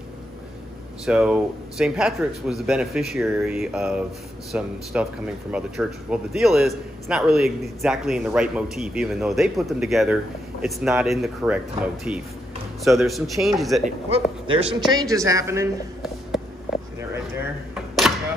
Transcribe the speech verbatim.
So Saint Patrick's was the beneficiary of some stuff coming from other churches. Well, the deal is, it's not really exactly in the right motif. Even though they put them together, it's not in the correct motif. So there's some changes that, whoop, there's some changes happening. See that right there?